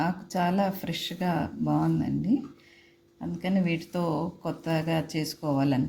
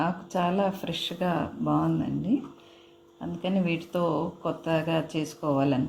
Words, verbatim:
ఆకు చాలా ఫ్రెష్గా బాగుందండి, అందుకని వీటితో కొత్తగా చేసుకోవాలని